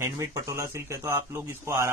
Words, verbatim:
handmade Patola silk है तो आप लोग इसको आराम